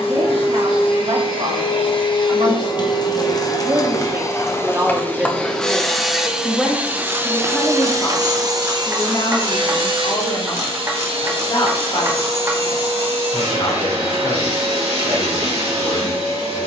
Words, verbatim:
This sounds less probable. A month's notice would make would all of the difference. He went to the cunning and cautious. He will now examine all their minds. About five minutes. He nodded and shrugged. That is, he would.